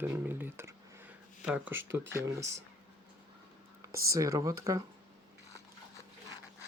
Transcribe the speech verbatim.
один мілілітр. Також тут є у нас сироватка.